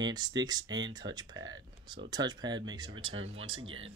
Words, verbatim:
and sticks and touchpad. So touchpad makes a return once again.